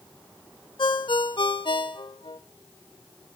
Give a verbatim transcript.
(no speech)